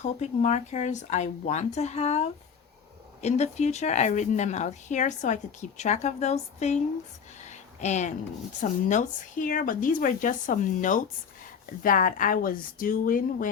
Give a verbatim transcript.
Copic markers I want to have in the future. I've written them out here so I could keep track of those things, and some notes here, but these were just some notes that I was doing when